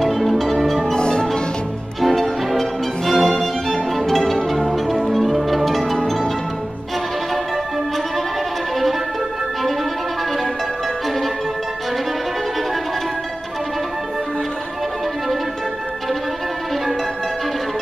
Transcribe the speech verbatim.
(no speech)